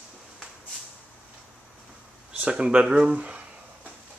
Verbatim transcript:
Second bedroom.